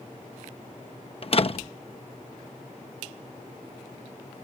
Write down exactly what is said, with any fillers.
(no speech)